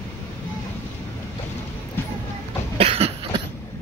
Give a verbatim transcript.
(no speech)